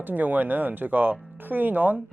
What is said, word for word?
같은 경우에는 제가 투인원